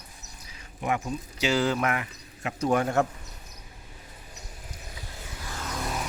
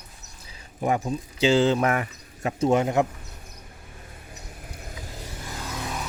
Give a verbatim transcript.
เพราะว่าผมเจอมากับตัวนะครับ